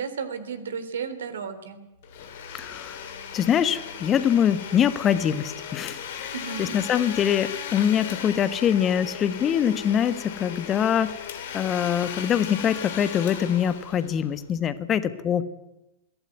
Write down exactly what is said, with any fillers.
Заводить друзей в дороге. Ты знаешь, я думаю, необходимость. То есть на самом деле у меня какое-то общение с людьми начинается, когда, э, когда возникает какая-то в этом необходимость, не знаю, какая-то помощь.